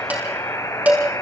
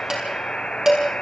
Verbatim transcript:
(no speech)